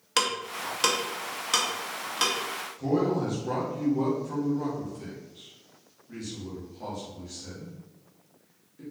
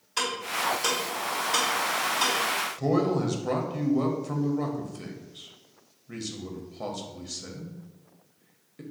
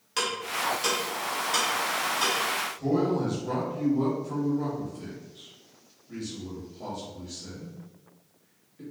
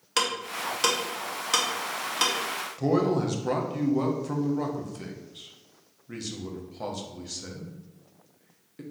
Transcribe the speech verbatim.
Toil has brought you up from the rock of things, Risa would have plausibly said.